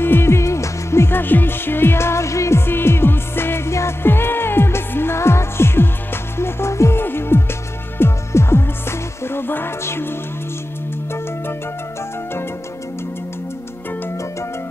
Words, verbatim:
Не кажи, що я в житті усе для тебе значу. Не повірю, але все пробачу.